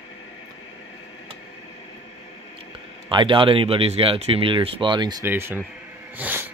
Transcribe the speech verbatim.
I doubt anybody's got a two meter spotting station.